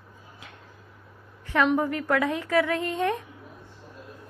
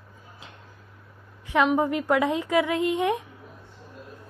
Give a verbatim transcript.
शांभवी पढ़ाई कर रही है।